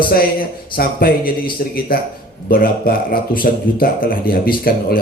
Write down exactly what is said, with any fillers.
Selesainya sampai jadi istri kita, berapa ratusan juta telah dihabiskan oleh